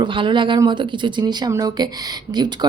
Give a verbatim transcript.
ভালো লাগার মতো কিছু জিনিস আমরা ওকে গিফট